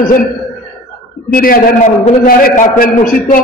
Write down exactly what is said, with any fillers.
দুনিয়াদার মানুষগুলো যারা কাফের মুর্শিদ